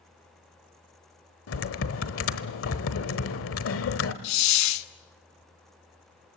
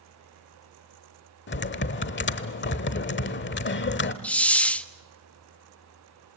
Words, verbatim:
(no speech)